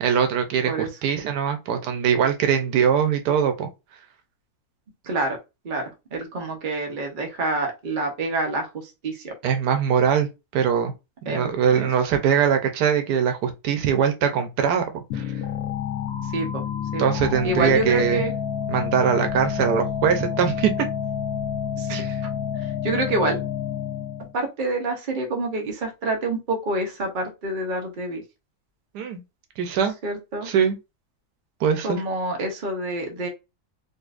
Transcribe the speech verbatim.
El otro quiere Por eso. justicia nomás, pues donde igual cree en Dios y todo, pues. Claro, claro. Él como que le deja la pega a la justicia. Es más moral, pero no, Em, él no se eso. pega la cachada de que la justicia igual está comprada, pues. Sí, po, sí, po. Entonces Igual tendría yo creo que que mandar a la cárcel a los jueces también. sí. po. Yo creo que igual parte de la serie como que quizás trate un poco esa parte de Daredevil, Mm, quizá, ¿cierto? sí, puede ser. Como eso de, de